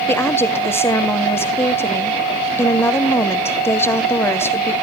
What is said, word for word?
The object of the ceremony was clear to me. In another moment, Dejah Thoris would be